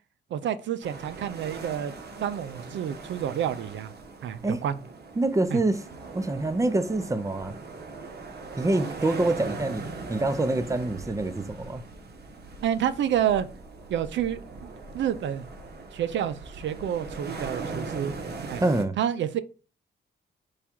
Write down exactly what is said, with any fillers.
我在之前常看的一个詹姆士出走料理啊，哎，有关。那个是，我想想，那个是什么啊？你可以多跟我讲一下你你刚刚说的那个詹姆士那个是什么吗？哎，他是一个有去日本学校学过厨艺的厨师，嗯，他也是